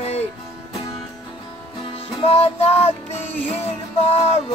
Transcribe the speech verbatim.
She might not be here tomorrow.